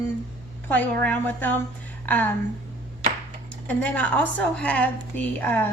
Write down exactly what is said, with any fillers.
play around with them. Um, and then I also have the uh,